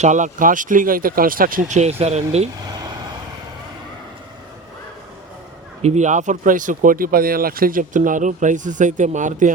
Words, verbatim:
చాలా కాస్ట్లీగా అయితే కన్స్ట్రక్షన్ చేశారండి. ఇది ఆఫర్ ప్రైస్ కోటి పదిహేను లక్షలు చెప్తున్నారు. ప్రైసెస్ అయితే మారుతాయి.